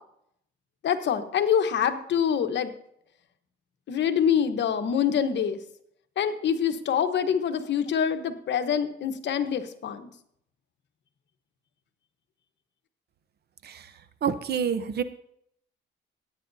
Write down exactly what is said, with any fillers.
That's all. And you have to like rid me the mundane days. And if you stop waiting for the future, the present instantly expands. Okay,